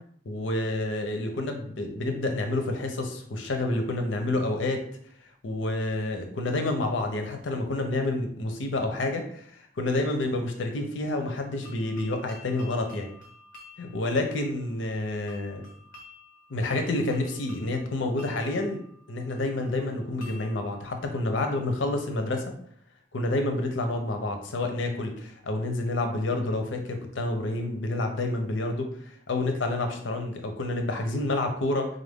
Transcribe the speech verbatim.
واللي كنا ب- بنبدأ نعمله في الحصص، والشغب اللي كنا بنعمله أوقات. وكنا دايما مع بعض، يعني حتى لما كنا بنعمل مصيبة أو حاجة كنا دايما بنبقى مشتركين فيها، ومحدش بي- بيوقع التاني الغلط يعني. ولكن آه، من الحاجات اللي كان نفسي ان هي تكون موجوده حاليا ان احنا دايما دايما نكون متجمعين مع بعض. حتى كنا بعد ما بنخلص المدرسه كنا دايما بنطلع نقعد مع بعض، سواء ناكل او ننزل نلعب بلياردو. لو فاكر كنت انا وابراهيم بنلعب دايما بلياردو، او نطلع نلعب شطرنج، او كنا نبقى حاجزين ملعب كوره